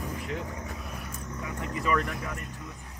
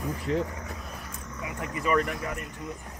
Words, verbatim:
Oh shit. I think he's already done got into it.